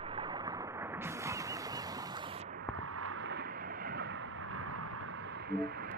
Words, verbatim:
(no speech)